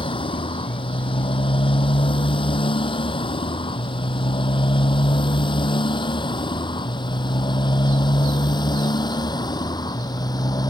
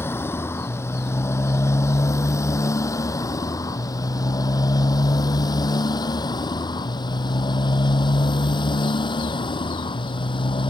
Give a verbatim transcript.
(no speech)